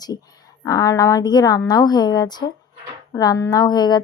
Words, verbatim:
আর আমার দিকে রান্নাও হয়ে গেছে রান্নাও হয়ে গেছে